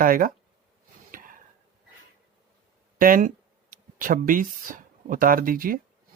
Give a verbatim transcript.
Correct आएगा। Ten छब्बीस उतार दीजिए।